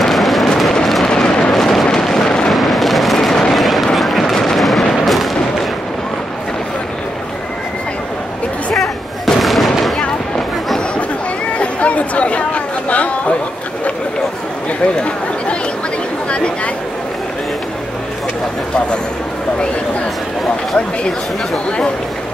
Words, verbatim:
可以，也可以的。你做荧幕的荧幕吗，仔仔？可以。爸爸的，爸爸的，好吧。哎，你可以骑一手这个。